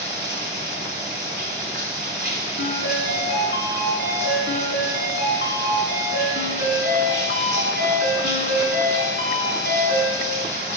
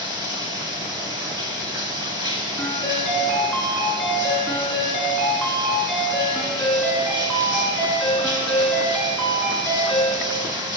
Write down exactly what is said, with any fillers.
(no speech)